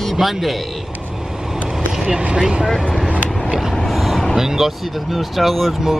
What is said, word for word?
Monday. You have the screen part? Yeah. We can go see the new Star Wars movie.